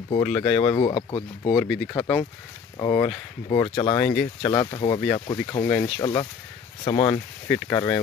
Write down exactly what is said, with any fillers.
Bore लगाया हुआ है वो आपको बोर भी दिखाता हूँ और बोर चलाएंगे, चलाता हुआ भी आपको दिखाऊंगा इंशाल्लाह। सामान फिट कर रहे हैं।